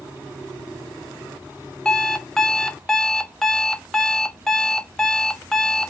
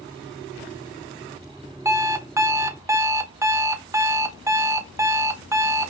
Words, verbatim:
(no speech)